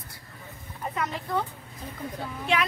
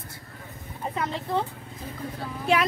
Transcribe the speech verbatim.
अस्सलाम वालेकुम। क्या